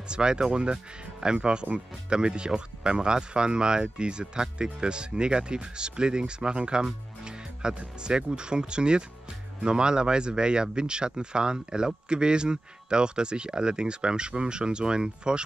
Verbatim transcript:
zweite Runde, einfach um, damit ich auch beim Radfahren mal diese Taktik des Negativ-Splittings machen kann. Hat sehr gut funktioniert. Normalerweise wäre ja Windschattenfahren erlaubt gewesen, dadurch, dass ich allerdings beim Schwimmen schon so einen Vorsprung